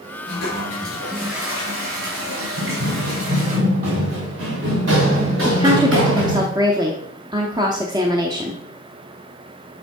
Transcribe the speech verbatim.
Contradicted himself bravely on cross-examination.